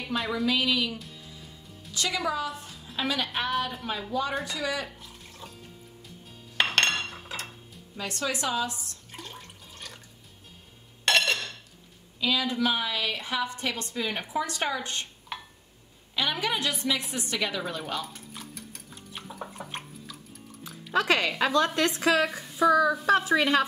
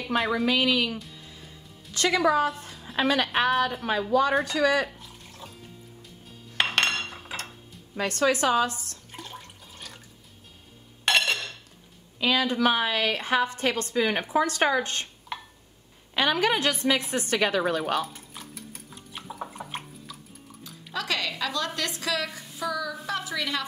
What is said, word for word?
My remaining chicken broth, I'm gonna add my water to it, my soy sauce, and my half tablespoon of cornstarch. And I'm gonna just mix this together really well. Okay, I've let this cook for about three and a half